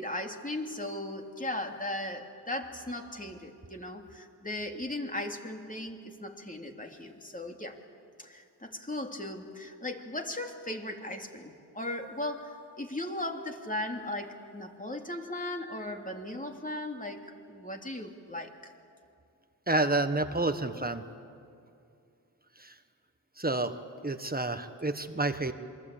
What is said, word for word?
ice cream. So yeah, that that's not tainted. You know, the eating ice cream thing is not tainted by him. So yeah, that's cool too. Like, what's your favorite ice cream? Or well, if you love the flan, like Napolitan flan or vanilla flan, like what do you like? Uh, the Neapolitan flan. So it's uh, it's my favorite.